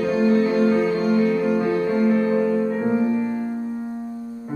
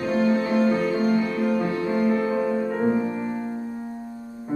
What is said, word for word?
(no speech)